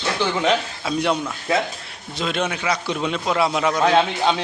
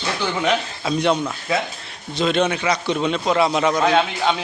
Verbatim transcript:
আমি যাব না জহিরে অনেক রাগ করবো না পরে আমার আবার আমি আমি